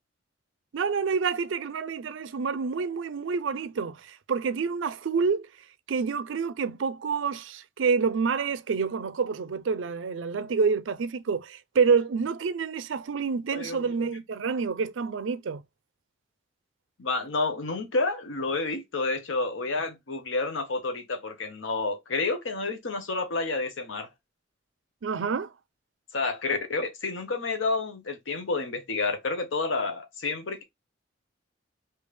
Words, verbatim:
No, no, no, iba a decirte que el mar Mediterráneo es un mar muy, muy, muy bonito, porque tiene un azul que yo creo que pocos, que los mares que yo conozco, por supuesto, el, el Atlántico y el Pacífico, pero no tienen ese azul intenso del Mediterráneo que es tan bonito. Va, no, nunca lo he visto. De hecho, voy a googlear una foto ahorita porque no, creo que no he visto una sola playa de ese mar. Ajá. O sea, creo que sí, nunca me he dado el tiempo de investigar. Creo que toda la, siempre